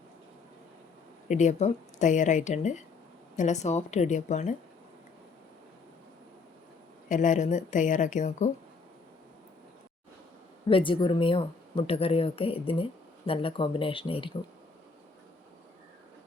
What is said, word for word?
ഇടിയപ്പം തയ്യാറായിട്ടുണ്ട്. നല്ല സോഫ്റ്റ് ഇടിയപ്പമാണ്. എല്ലാവരും ഒന്ന് തയ്യാറാക്കി നോക്കൂ. വെജ് കുറുമയോ മുട്ടക്കറിയോ ഒക്കെ ഇതിന് നല്ല കോമ്പിനേഷനായിരിക്കും.